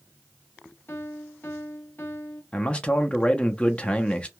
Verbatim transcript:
I must tell him to write in good time next